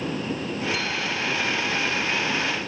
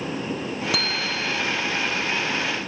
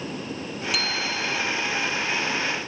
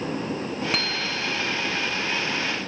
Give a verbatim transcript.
(no speech)